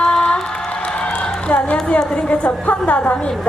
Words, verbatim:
네, 안녕하세요. 드림캐쳐 판다 다미입니다.